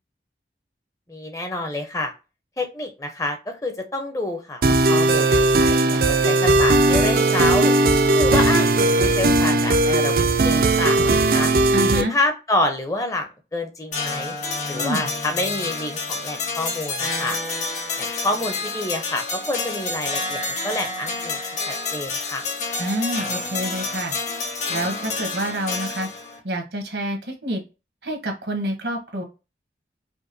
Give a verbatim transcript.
มีแน่นอนเลยค่ะเทคนิคนะคะก็คือจะต้องดูค่ะว่าข้อมูลที่ใช้เนี่ยเขาใช้ภาษาที่เร่งเร้าหรือว่าอ้างถึงผู้เชี่ยวชาญแบบไม่ระบุชื่อหรือเปล่านะคะอือฮึมีภาพก่อนหรือว่าหลังเกินจริงไหมหรือว่าอืมถ้าไม่มีลิงก์ของแหล่งข้อมูลนะคะแหล่งข้อมูลที่ดีอะค่ะก็ควรจะมีรายละเอียดแล้วก็แหล่งอ้างอิงที่ชัดเจนค่ะ อาโอเคเลยค่ะแล้วถ้าเกิดว่าเรานะคะอยากจะแชร์เทคนิคให้กับคนในครอบครัว